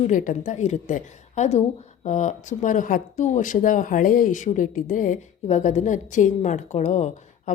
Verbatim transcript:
Issue date ಅಂತ ಇರುತ್ತೆ. ಅದು ಸುಮಾರು ಹತ್ತು ವರ್ಷದ ಹಳೆಯ ಇಶ್ಯೂ ಡೇಟ್ ಇದ್ದರೆ ಇವಾಗ ಅದನ್ನು ಚೇಂಜ್ ಮಾಡ್ಕೊಳ್ಳೋ